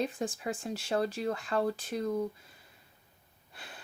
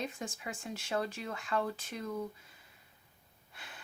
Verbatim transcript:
If this person showed you how to